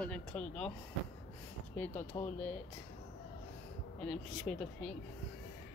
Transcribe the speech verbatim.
Und dann cut it off, später Toilet, and then später Tank.